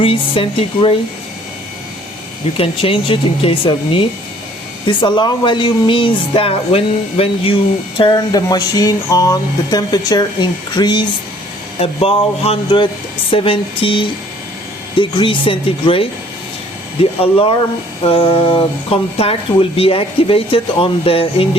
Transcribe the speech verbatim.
degrees centigrade. You can change it in case of need. This alarm value means that when, when you turn the machine on, the temperature increased above one hundred seventy degrees centigrade. The alarm uh, contact will be activated on the indicator.